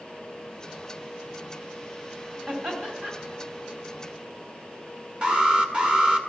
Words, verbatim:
(no speech)